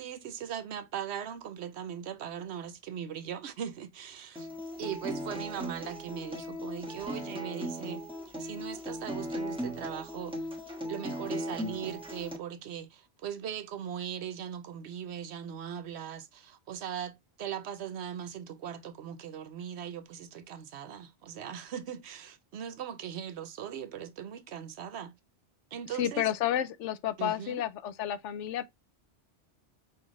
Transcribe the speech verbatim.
Sí, sí, sí, o sea, me apagaron completamente, apagaron ahora sí que mi brillo. Y pues fue mi mamá la que me dijo como de que, oye, me dice, si no estás a gusto en este trabajo, lo mejor es salirte porque pues ve cómo eres, ya no convives, ya no hablas, o sea, te la pasas nada más en tu cuarto como que dormida y yo pues estoy cansada, o sea, no es como que los odie, pero estoy muy cansada. Entonces, sí, pero sabes, los papás uh-huh. y la, o sea, la familia